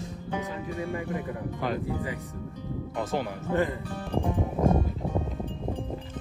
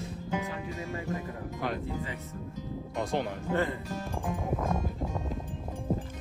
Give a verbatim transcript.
さんじゅうねんまえぐらいから人材室。あ、そうなんですね。